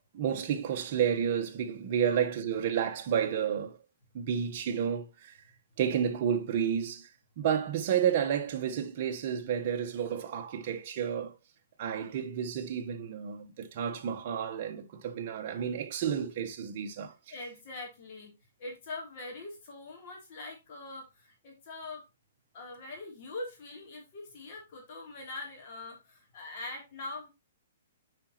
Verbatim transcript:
Mostly coastal areas. We, we are like to relax by the beach, you know, take in the cool breeze. But beside that, I like to visit places where there is a lot of architecture. I did visit even uh, the Taj Mahal and the Qutub Minar. I mean, excellent places these are. Exactly. It's a very so much like uh, it's a a very huge feeling if we see a Qutub Minar uh, at now.